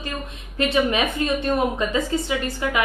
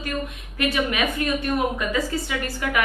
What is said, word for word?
हूँ, फिर जब मैं फ्री होती हूँ वो मुकद्दस की स्टडीज का